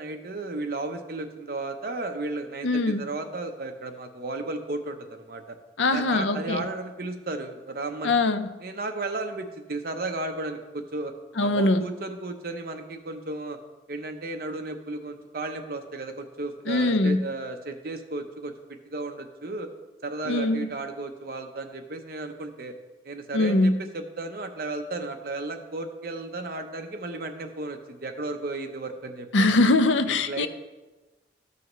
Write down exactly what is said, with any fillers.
Night వీళ్ళు ఆఫీస్‌కెళ్ళొచ్చిన తర్వాత వీళ్ళకి నైన్ థర్టీ హ్మ్. తర్వాత ఆహ్, ఇక్కడ మాకు వాలీబాల్ కోర్ట్ ఉంటదనమాట. అది ఆహా! ఆహ్, అది ఓకే. ఆడడానికి పిలుస్తారు రమ్మని. ఆ! నేను నాకు వెళ్ళాలనిపించిద్ది సరదాగా ఆడుకోవడానికి. కొంచెం ఆహ్, ఓ అవును. కూర్చొని, కూర్చొని మనకి కొంచెం ఏంటంటే నడుము నొప్పులు, కొంచెం కాళ్ళు నొప్పులొస్తాయి కదా! కొంచెం ఆహ్, స్టె హ్మ్. ఆహ్, స్ట్రెచ్ చేసుకోవచ్చు. కొంచెం ఫిట్‌గా ఉండొచ్చు. సరదాగా అటు హ్మ్. ఇటు ఆడుకోవచ్చు వాళ్ళతో అని చెప్పేసి నేను అనుకుంటే, నేను సరే అని హ్మ్. చెప్పేసి చెప్తాను. అట్లా వెళ్తాను. అట్లా వెళ్ళక కోర్ట్‌కెళ్తాను ఆడడానికి మళ్ళీ వెంటనే ఫోనొచ్చిద్ది. ఎక్కడి వరకు అయింది వర్క్ అని చెప్పేసి. ఈ క్లై